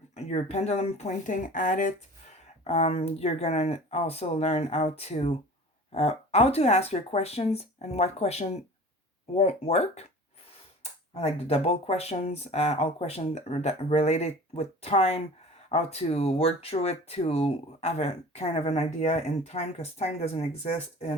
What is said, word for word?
your pendulum pointing at it. Um, you're going to also learn how to uh, how to ask your questions and what question won't work. I like the double questions, uh, all questions related with time, how to work through it to have a kind of an idea in time, because time doesn't exist in